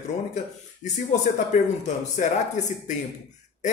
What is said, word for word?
eletrônica. E se você está perguntando, será que esse tempo